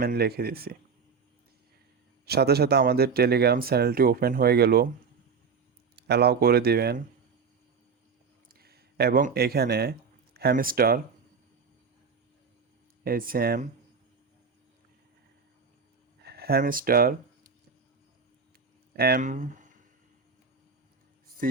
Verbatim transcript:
লিখে দিছি। সাথে সাথে আমাদের টেলিগ্রাম চ্যানেলটি ওপেন হয়ে গেল। অ্যালাউ করে দিবেন এবং এখানে hamster H M hamster M